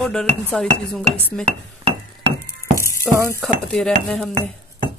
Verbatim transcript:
Order in सारी चीज़ों का इसमें खपते रहना है हमने।